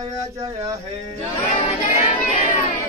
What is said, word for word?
जय जय हे।